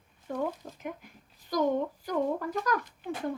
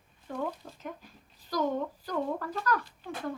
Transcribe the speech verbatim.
쏙 이렇게 쏙쏙 만져봐. 좀 들어봐.